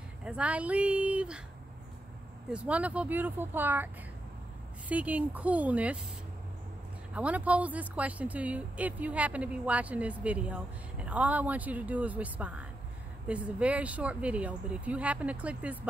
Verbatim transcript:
As I leave this wonderful, beautiful park seeking coolness, I want to pose this question to you if you happen to be watching this video, and all I want you to do is respond. This is a very short video, but if you happen to click this button,